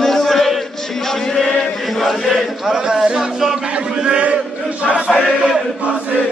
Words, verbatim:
Şişe, şişe,